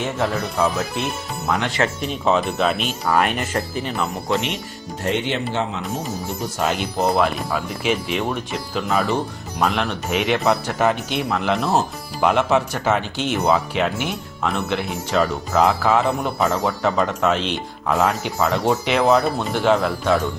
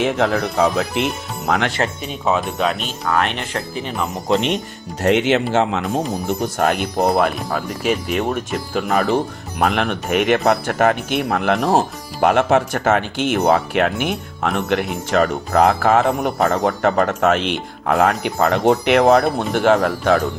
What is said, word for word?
చేయగలడు. కాబట్టి మన శక్తిని కాదు కానీ ఆయన శక్తిని నమ్ముకొని ధైర్యంగా మనము ముందుకు సాగిపోవాలి. అందుకే దేవుడు చెప్తున్నాడు, మనలను ధైర్యపరచటానికి మనలను బలపరచటానికి ఈ వాక్యాన్ని అనుగ్రహించాడు. ప్రాకారములు పడగొట్టబడతాయి, అలాంటి పడగొట్టేవాడు ముందుగా వెళ్తాడు.